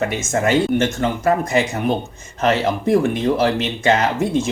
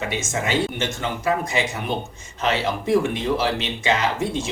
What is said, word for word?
បដិសេរីនៅក្នុង 5 ខែខាងមុខហើយអំពាវនាវឲ្យមានការវិនិយោគ